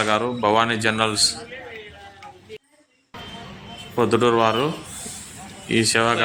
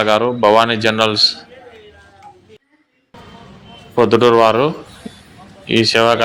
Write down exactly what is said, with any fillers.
గారు భవానీ జనరల్స్ పొద్దుటూరు వారు ఈ సేవా